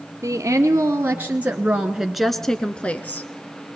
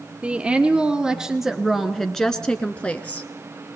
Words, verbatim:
The annual elections at Rome had just taken place.